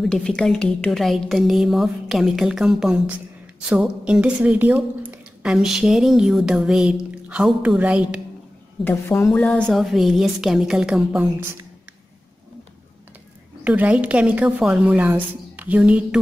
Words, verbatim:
difficulty to write the name of chemical compounds. So in this video I am sharing you the way how to write the formulas of various chemical compounds. To write chemical formulas you need to